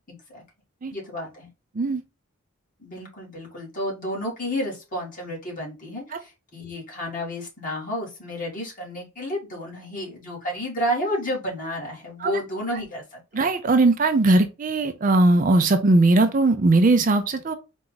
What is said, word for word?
Exactly, ये तो बात है। हुँ, बिल्कुल, बिल्कुल। तो दोनों की ही रिस्पॉन्सिबिलिटी बनती है अब कि ये खाना वेस्ट ना हो, उसमें रिड्यूस करने के लिए दोनों ही जो खरीद रहा है और जो बना रहा है, और वो दोनों ही कर सकते हैं। राइट, और इनफैक्ट घर के अ, और सब मेरा तो मेरे हिसाब से तो